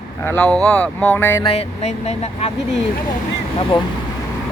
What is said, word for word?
เราก็มองในในในในทางที่ดีครับผมครับผม